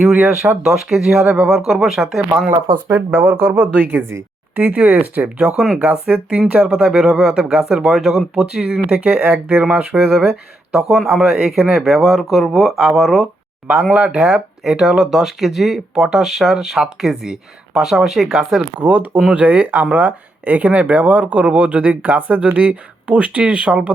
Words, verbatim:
Urea সার দশ KG হারে ব্যবহার করব, সাথে বাংলা ফসফেট ব্যবহার করব দুই কেজি। তৃতীয় স্টেপ, যখন গাছের তিন চার পাতা বের হবে, অর্থাৎ গাছের বয়স যখন পঁচিশ দিন থেকে এক দেড় মাস হয়ে যাবে, তখন আমরা এখানে ব্যবহার করব আবারও বাংলা ঢ্যাপ। এটা হলো দশ কেজি, পটাশ সার সাত কেজি। পাশাপাশি গাছের গ্রোথ অনুযায়ী আমরা এখানে ব্যবহার করব, যদি গাছে যদি পুষ্টির স্বল্প